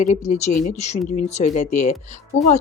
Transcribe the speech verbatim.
verebileceğini düşündüğünü söyledi. Bu